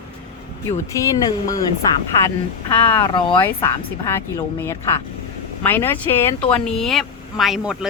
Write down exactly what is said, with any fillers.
อยู่ที่ หนึ่งหมื่นสามพันห้าร้อยสามสิบห้า กิโลเมตรค่ะไมเนอร์เชนตัวนี้ใหม่หมดเลย